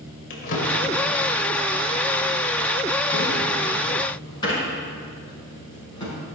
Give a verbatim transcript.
(no speech)